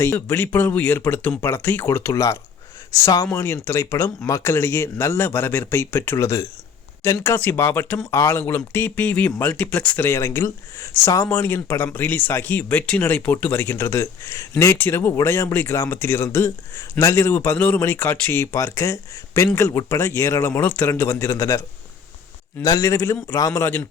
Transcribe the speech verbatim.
விழிப்புணர்வு ஏற்படுத்தும் படத்தை கொடுத்துள்ளார். சாமானியன் திரைப்படம் மக்களிடையே நல்ல வரவேற்பை பெற்றுள்ளது. தென்காசி மாவட்டம் Alangulam D P V multiplex திரையரங்கில் சாமானியன் படம் ரிலீஸ் ஆகி வெற்றி நடை போட்டு வருகின்றது. நேற்றிரவு உடையாம்புலி கிராமத்தில் இருந்து நள்ளிரவு பதினோரு மணி காட்சியை பார்க்க பெண்கள் உட்பட ஏராளமானோர் திரண்டு வந்திருந்தனர். நள்ளிரவிலும் ராமராஜன்